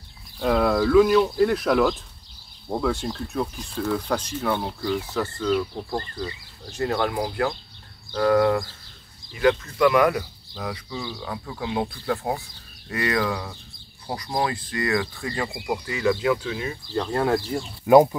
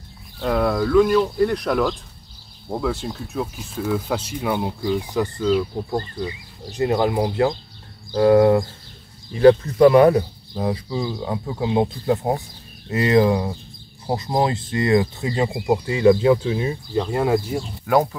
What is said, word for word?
Euh, L'oignon et l'échalote. Bon, ben, c'est une culture qui se facile, hein, donc euh, ça se comporte euh, généralement bien. Euh, il a plu pas mal, euh, je peux, un peu comme dans toute la France. Et euh, franchement, il s'est très bien comporté, il a bien tenu, il n'y a rien à dire. Là, on peut